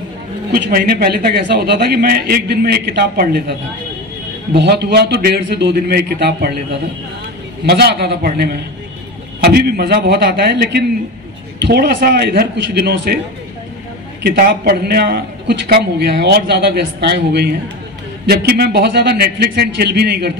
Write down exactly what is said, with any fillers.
कुछ महीने पहले तक ऐसा होता था कि मैं एक दिन में एक किताब पढ़ लेता था, बहुत हुआ तो डेढ़ से दो दिन में एक किताब पढ़ लेता था, मज़ा आता था पढ़ने में। अभी भी मज़ा बहुत आता है, लेकिन थोड़ा सा इधर कुछ दिनों से किताब पढ़ना कुछ कम हो गया है और ज़्यादा व्यस्तताएं हो गई हैं, जबकि मैं बहुत ज़्यादा नेटफ्लिक्स एंड चिल भी नहीं करता।